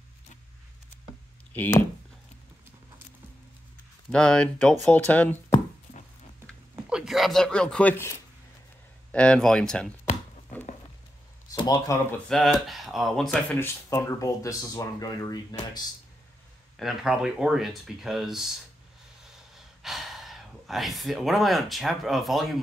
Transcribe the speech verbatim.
eight, nine, don't fall ten. Let me grab that real quick. And volume ten. So I'm all caught up with that. Uh, once I finish Thunderbolt, this is what I'm going to read next. And then probably Orient, because I th what am I on? Chapter uh, volume